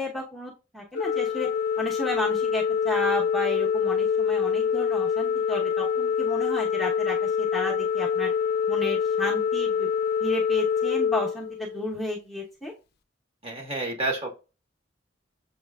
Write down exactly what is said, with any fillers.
বা কোনো থাকে না যে আসলে অনেক সময় মানসিক একটা চাপ বা এরকম অনেক সময় অনেক ধরনের অশান্তি চলে তখন কি মনে হয় যে রাতের আকাশে তারা দেখে আপনার মনের শান্তি বি ফিরে পেয়েছেন বা অশান্তিটা দূর হয়ে গিয়েছে? হ্যাঁ, হ্যাঁ, এটা সব